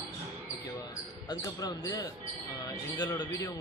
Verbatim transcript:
ஓகேவா? அதுக்கப்புறம் வந்து எங்களோட வீடியோ